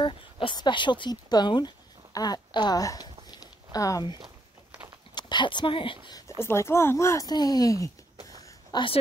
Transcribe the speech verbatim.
a specialty bone at uh, um, PetSmart that was like long lasting. Last year